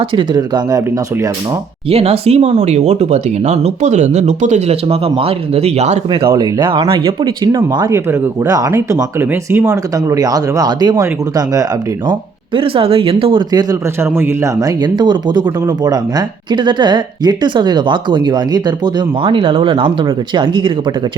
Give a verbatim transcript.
ஆச்சரியத்தில் இருக்காங்க அப்படின்னு தான் சொல்லி ஆகணும். ஏன்னா சீமானுடைய ஓட்டு பார்த்தீங்கன்னா முப்பதுல இருந்து முப்பத்தஞ்சு லட்சமாக மாறி இருந்தது யாருக்குமே கவலை இல்லை. ஆனால் எப்படி சின்னம் மாறிய பிறகு கூட அனைத்து மக்களுமே சீமானுக்கு தங்களுடைய ஆதரவை அதே மாதிரி கொடுத்தாங்க அப்படின்னும் பெருசாக எந்த ஒரு தேர்தல் பிரச்சாரமும் இல்லாமல் எந்த ஒரு பொதுக்கூட்டங்களும் போடாமல் கிட்டத்தட்ட எட்டு சதவீத வாக்கு வங்கி வாங்கி தற்போது மாநில அளவில் நாம் தமிழர் கட்சி அங்கீகரிக்கப்பட்ட கட்சி